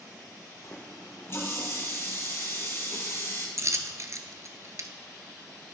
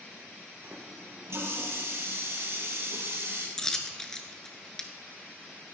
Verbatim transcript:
(no speech)